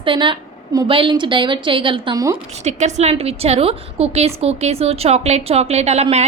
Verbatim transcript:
అయినా మొబైల్ నుంచి డైవర్ట్ చేయగలుగుతాము. స్టిక్కర్స్ లాంటివి ఇచ్చారు. కుకీస్ కుకీస్ చాక్లెట్ చాక్లెట్ అలా మ్యాచ్